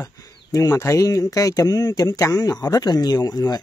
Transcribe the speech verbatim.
Nhưng mà thấy những cái chấm chấm trắng nhỏ rất là nhiều mọi người.